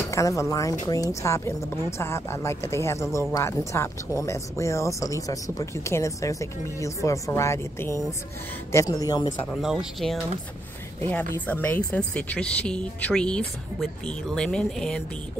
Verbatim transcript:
kind of a lime green top and the blue top. I like that they have the little rotten top to them as well. So these are super cute canisters. They can be used for a variety of things. Definitely don't miss out on those gems. They have these amazing citrus trees with the lemon and the